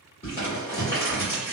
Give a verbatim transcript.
(no speech)